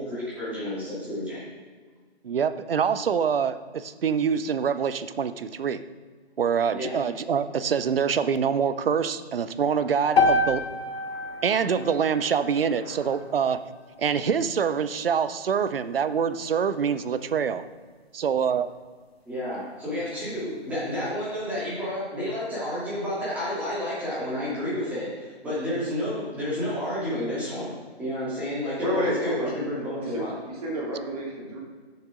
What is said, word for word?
Greek virgin is Septuagint. Yep, and also uh, it's being used in Revelation twenty-two three, where uh, yeah. uh, it says, "And there shall be no more curse, and the throne of God of the and of the Lamb shall be in it." So the uh, and his servants shall serve him. That word "serve" means latreo. So uh, yeah, so we have two. That that one though that you brought up, they like to argue about that. I I like that one. I agree with it. But there's no there's no arguing this one. You know what I'm saying? Like they're wait, both wait, good. You can bring both to mind. You said the Revelation three.